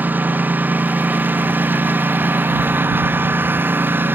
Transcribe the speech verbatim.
(no speech)